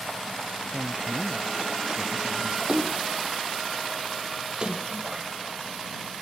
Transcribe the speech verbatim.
Mhm.